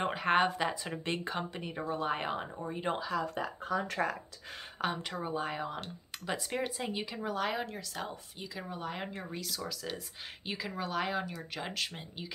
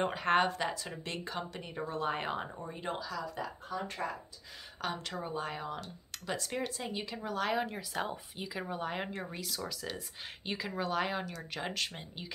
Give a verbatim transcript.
don't have that sort of big company to rely on, or you don't have that contract um, to rely on. But Spirit's saying you can rely on yourself. You can rely on your resources. You can rely on your judgment. You